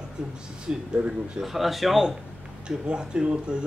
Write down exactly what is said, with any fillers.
对不起，对不起。好，小五。给不要对我的。